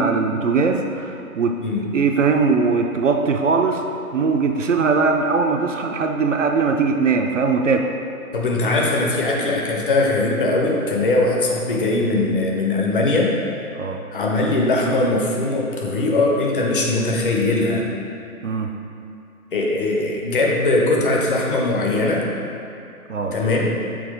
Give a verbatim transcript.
عن البوتاجاز وايه فاهم وتوطي خالص، ممكن تسيبها بقى من اول ما تصحى لحد ما قبل ما تيجي تنام فاهم وتاكل. طب انت عارف انا في اكله اكلتها غريبه قوي، كان ليا واحد صاحبي جاي من من المانيا اه عمل لي اللحمه المفرومه بطريقه انت مش متخيلها. امم إيه إيه، جاب قطعه لحمه معينه اه تمام،